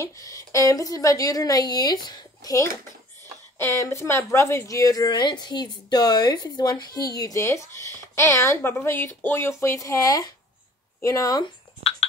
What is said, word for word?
And this is my deodorant I use, pink. And this is my brother's deodorant. He's Dove. This is the one he uses. And my brother uses oil for his hair, you know.